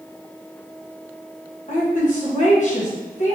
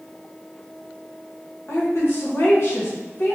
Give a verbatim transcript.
I've been so anxious.